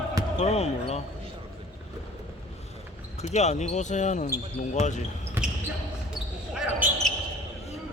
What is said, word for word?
그러면 몰라. 그게 아니고서야는 농구하지.